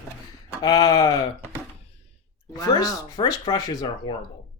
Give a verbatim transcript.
Uh, wow. First, first crushes are horrible.